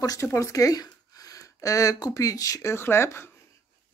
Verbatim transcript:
Poczcie Polskiej kupić chleb.